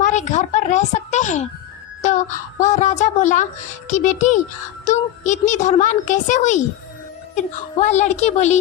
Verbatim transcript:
हमारे घर पर रह सकते हैं। तो वह राजा बोला कि बेटी तुम इतनी धर्मान कैसे हुई? फिर वह लड़की बोली